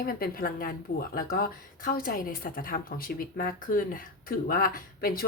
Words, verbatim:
ให้มันเป็นพลังงานบวกแล้วก็เข้าใจในสัจธรรมของชีวิตมากขึ้นถือว่าเป็นช่วง